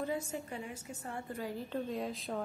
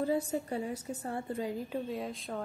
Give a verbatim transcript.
खूबसूरत से कलर्स के साथ रेडी टू वेयर शॉल